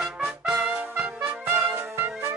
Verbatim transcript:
(no speech)